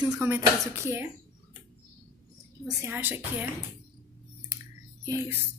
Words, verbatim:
nos comentários o que é, o que você acha que é. E é isso.